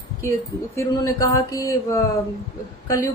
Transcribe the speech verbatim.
कि फिर उन्होंने कहा कि कलयुग